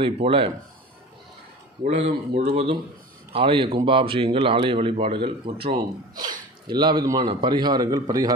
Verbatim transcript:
அதேபோல உலகம் முழுவதும் ஆலய கும்பாபிஷேகங்கள், ஆலய வழிபாடுகள் மற்றும் எல்லா விதமான பரிகாரங்கள் பரிகார